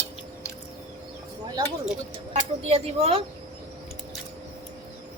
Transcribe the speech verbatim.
ময়লা বলবো, কাটো দিয়ে দিব।